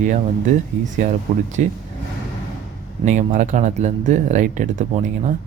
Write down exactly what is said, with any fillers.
வழியாக வந்து ஈசிஆரை பிடிச்சி நீங்கள் மரக்காணத்துலேருந்து ரைட் எடுத்து போனீங்கன்னா